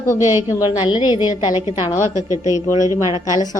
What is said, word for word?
ഉപയോഗിക്കുമ്പോൾ നല്ല രീതിയിൽ തലയ്ക്ക് തണവൊക്കെ കിട്ടും. ഇപ്പോൾ ഒരു മഴക്കാല